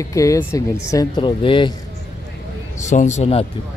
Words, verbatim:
que es en el centro de Sonsonate.